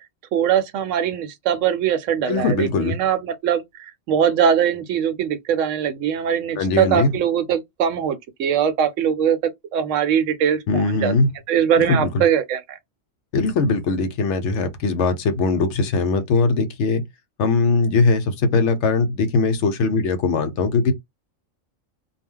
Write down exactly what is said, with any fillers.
थोड़ा-सा हमारी निजता पर भी असर डला बिल्कुल, है। बिल्कुल। देखेंगे ना आप मतलब बहुत ज़्यादा इन चीज़ों की दिक्कत आने लगी है, हमारी हाँ जी, निजता हाँ जी। काफ़ी लोगों तक कम हो चुकी है और काफ़ी लोगों तक हमारी डिटेल्स हुँ, पहुँच हुँ, हुँ। जाती हैं। तो इस बारे में बिल्कुल, आपका बिल्कुल। क्या कहना है? बिल्कुल, बिल्कुल। देखिए, मैं जो है आपकी इस बात से पूर्ण रूप से सहमत हूँ और देखिए, हम जो है सबसे पहला कारण देखिए मैं सोशल मीडिया को मानता हूँ क्योंकि